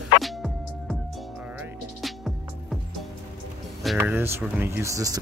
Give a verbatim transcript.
All right. There it is. We're going to use this to